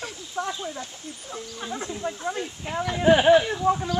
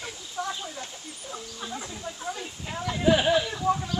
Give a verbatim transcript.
Sideways, I keep like running, scouting, walking around.